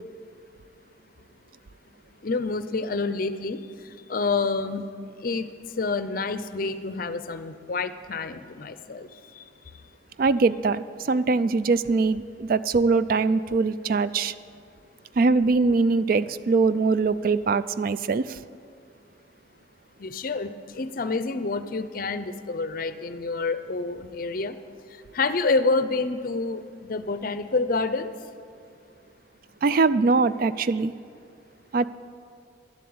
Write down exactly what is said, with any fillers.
You know, mostly alone lately. Um, it's a nice way to have some quiet time to myself. I get that. Sometimes you just need that solo time to recharge. I have been meaning to explore more local parks myself. You should. It's amazing what you can discover right in your own area. Have you ever been to the botanical gardens? I have not actually. Are